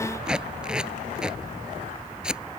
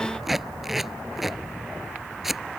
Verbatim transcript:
(no speech)